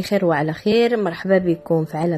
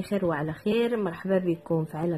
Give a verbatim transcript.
خير وعلى خير. مرحبا بكم في عالم